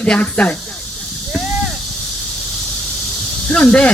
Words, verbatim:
대학살. 그런데